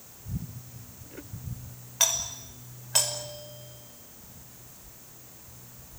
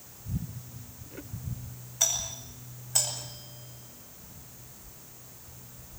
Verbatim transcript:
(no speech)